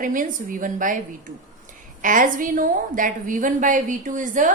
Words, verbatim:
remains V one by V two. As we know that V one by V two is the